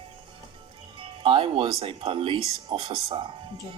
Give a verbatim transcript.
I was a police officer.